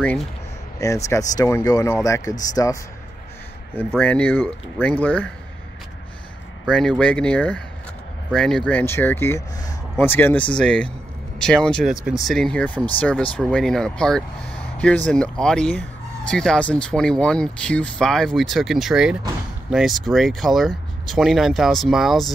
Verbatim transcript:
and it's got stow and go and all that good stuff. And brand new Wrangler, brand new Wagoneer, brand new Grand Cherokee. Once again, this is a Challenger that's been sitting here from service. We're waiting on a part. Here's an Audi two thousand twenty-one Q five we took in trade. Nice gray color, twenty-nine thousand miles.